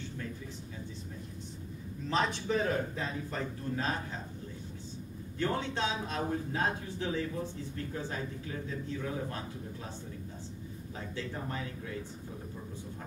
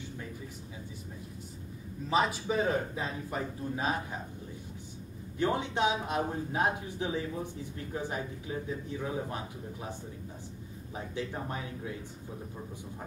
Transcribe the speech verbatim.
matrix and this matrix. Much better than if I do not have the labels. The only time I will not use the labels is because I declare them irrelevant to the clustering task, like data mining grades for the purpose of